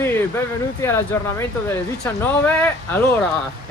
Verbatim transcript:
Benvenuti all'aggiornamento delle diciannove. Allora,